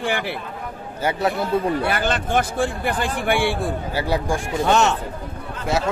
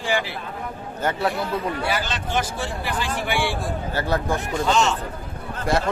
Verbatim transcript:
এক লাখ নব্বই বললো, এক লাখ দশ করে বেচাইছি ভাই এই গরু, এক লাখ দশ করে বেচাইছে। এখন